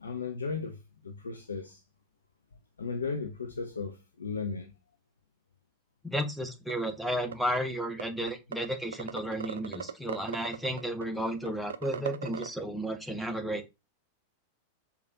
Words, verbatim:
I'm enjoying the, the process. I'm enjoying the process of learning. That's the spirit. I admire your uh, ded- dedication to learning new skill, and I think that we're going to wrap with it. Thank you so much, and have a great